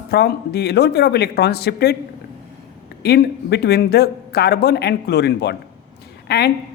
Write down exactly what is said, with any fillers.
from the lone pair of electrons shifted in between the carbon and chlorine bond, and